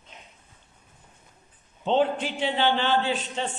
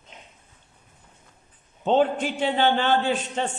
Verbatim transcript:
Portite na nádrž